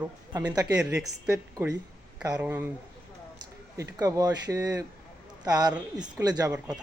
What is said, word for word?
আমি তাকে রেসপেক্ট করি, কারণ এটুকু বয়সে তার স্কুলে যাবার কথা।